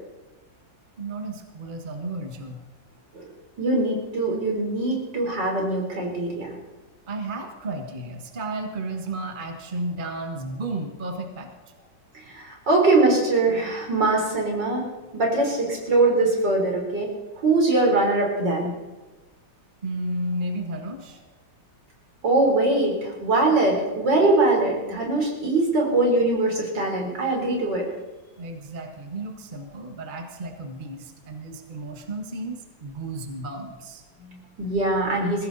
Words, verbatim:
Not as cool as Alu Arjun. You need to you need to have a new criteria. I have criteria style, charisma, action, dance, boom, perfect package. Okay, mister Mass Cinema, but let's explore this further, okay? Who's your runner-up then? Hmm, maybe Dhanush? Oh wait, valid, very valid. Dhanush is the whole universe of talent. I agree to it. Exactly. He looks simple but acts like a beast, and his emotional scenes, goosebumps. Yeah, and his